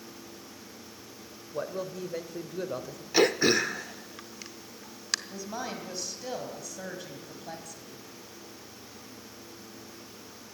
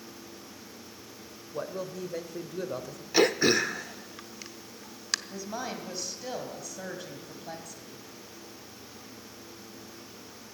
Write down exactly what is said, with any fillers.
What will he eventually do about this? His mind was still a surging perplexity.